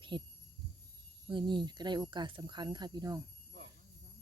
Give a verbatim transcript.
เห็ดมื้อนี้ก็ได้โอกาสสำคัญค่ะพี่น้อง